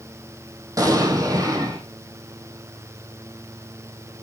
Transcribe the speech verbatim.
(no speech)